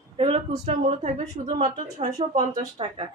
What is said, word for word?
এগুলো খুচরা মূল্য থাকবে শুধুমাত্র ছয়শো পঞ্চাশ টাকা।